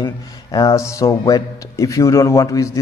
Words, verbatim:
uh, so but if you don't want to use this